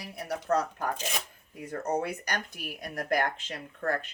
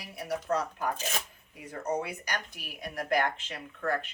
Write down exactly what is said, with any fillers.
in the front pocket. These are always empty in the back shim correction